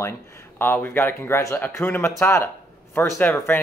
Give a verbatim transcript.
Uh, we've got to congratulate Hakuna Matata, first ever fantasy